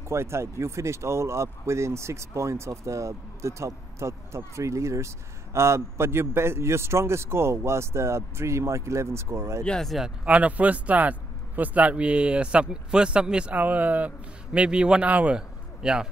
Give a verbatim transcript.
quite tight. You finished all up within six points of the the top top top three leaders. Um, but your be your strongest score was the three D Mark eleven score, right? Yes, yes. On the first start, first start we sub first submit our maybe one hour. Yeah.